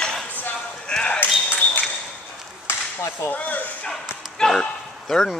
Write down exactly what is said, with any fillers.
My fault. Third, third and